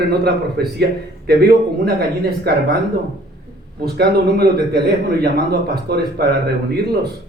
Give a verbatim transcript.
En otra profecía, te veo como una gallina escarbando, buscando números de teléfono y llamando a pastores para reunirlos.